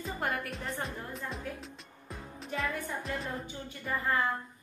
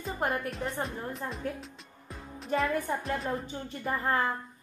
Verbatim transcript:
परत एकदा समजावून सांगते. ज्यावेळेस आपल्या ब्लाऊजची उंची दहा